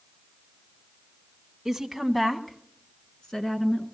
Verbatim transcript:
Is he come back? Said Adam